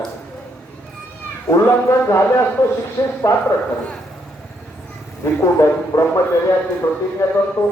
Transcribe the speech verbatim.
उल्लंघन झाल्यास तो शिक्षेस पात्र ठरेल. ब्रह्मचर्याची प्रतिज्ञा करतो.